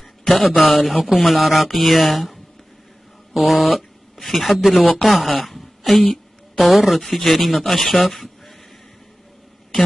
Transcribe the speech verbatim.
تأبى الحكومة العراقية وفي حد الوقاحة أي تورط في جريمة أشرف